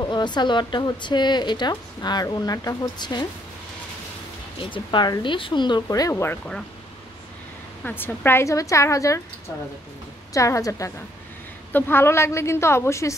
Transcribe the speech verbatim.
সালোয়ারটা হচ্ছে এটা, আর ওড়নাটা হচ্ছে এই যে পার্লি সুন্দর করে ওয়ার করা। আচ্ছা, প্রাইস হবে চার হাজার চার হাজার টাকা। তো ভালো লাগলে কিন্তু অবশ্যই